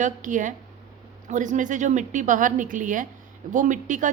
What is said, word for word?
डग किया है और इसमें से जो मिट्टी बाहर निकली है वो मिट्टी का